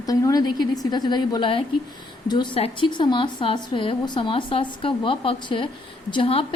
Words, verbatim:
तो इन्होंने देखिए सीधा सीधा ये बोला है कि जो शैक्षिक समाजशास्त्र है वो समाजशास्त्र का वह पक्ष है जहां पे